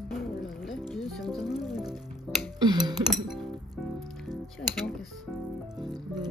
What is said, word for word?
어려운데? 뉴스 영상 하는 거니까 시간이 정확했어.